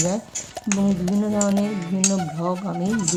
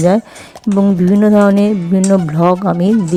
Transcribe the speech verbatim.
যায় এবং বিভিন্ন ধরনের বিভিন্ন ব্লগ আমি